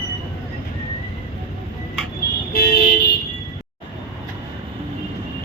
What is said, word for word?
(no speech)